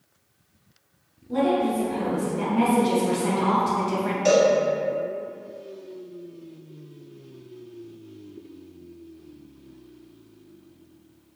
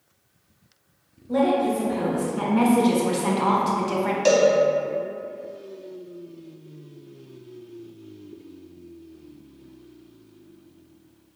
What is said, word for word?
Let it be supposed that messages were sent off to the different...